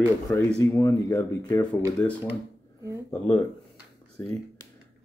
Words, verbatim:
Real crazy one. You got to be careful with this one. Yeah. But look, see,